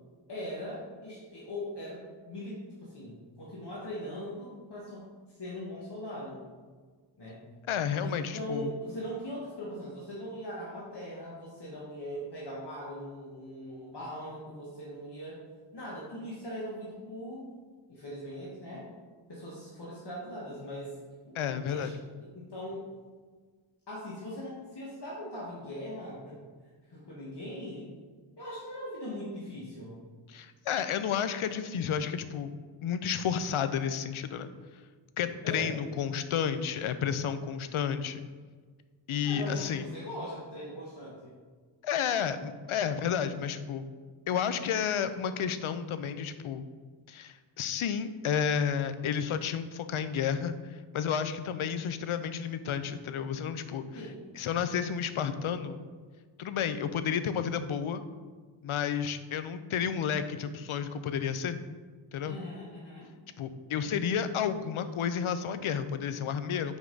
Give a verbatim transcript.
Era es- ou era mili- tipo assim, continuar treinando para ser um bom soldado, né? É, Você realmente, não, tipo, você não tinha outras preocupações. Você não ia arar uma terra, você não ia pegar uma água num, num, num barranco, você não ia. Nada. Tudo isso era resolvido por, infelizmente, né? Pessoas que foram escravizadas. Mas, tipo, é verdade. deixa. Então, assim, se você não. Se a cidade não tava em guerra com ninguém, eu acho que não era uma vida muito difícil. É, eu não acho que é difícil, eu acho que é, tipo, muito esforçada nesse sentido, né? Porque é treino É. constante, é pressão constante. É, E, mas assim, você gosta de treino constante. é, é verdade, mas, tipo, eu acho que é uma questão também de, tipo, sim, é, eles só tinham que focar em guerra, mas eu acho que também isso é extremamente limitante, entendeu? Você não, tipo, Sim. se eu nascesse um espartano, tudo bem, eu poderia ter uma vida boa, mas eu não teria um leque de opções do que eu poderia ser, entendeu? Uhum, uhum. Tipo, eu seria alguma coisa em relação à guerra. Eu poderia ser um armeiro,